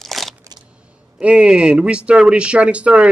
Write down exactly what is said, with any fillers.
And we start with a shining star.